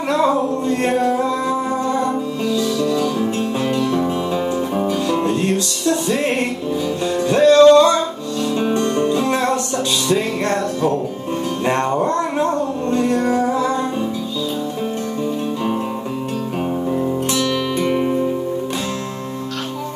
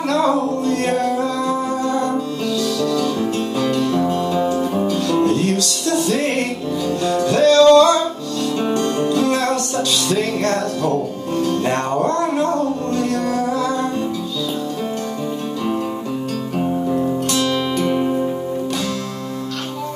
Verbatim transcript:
know you. I used to think there was no such thing as home. Now I know you.